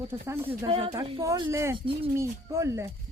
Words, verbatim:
Bo czasami się zdarza tak, pole, Mimi, pole.